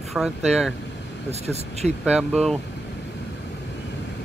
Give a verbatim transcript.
Front there is just cheap bamboo.